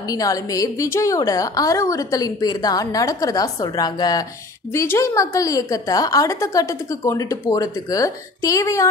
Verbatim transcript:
அப்படினாலுமே விஜயோட அறிவுறுத்தலின் பேர் தான் நடக்கிறதா சொல்றாங்க. விஜய் மக்கள் இயக்கத்தை அடுத்த கட்டத்துக்கு கொண்டுட்டு போறதுக்கு தேவையான